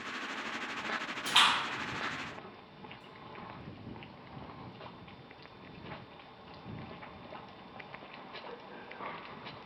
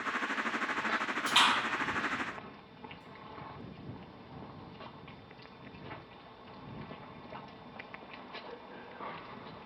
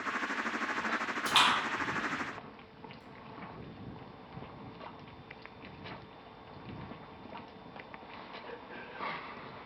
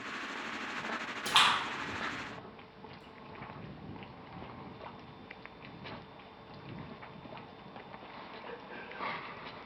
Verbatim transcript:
(no speech)